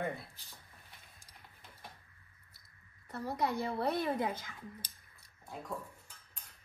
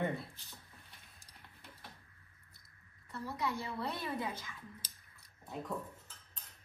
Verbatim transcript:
对。怎么感觉我也有点馋呢？来一口。